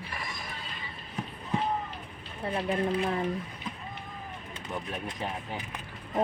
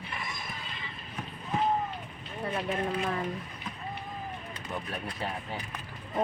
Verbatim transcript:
Talaga naman. Bablog na sa atin.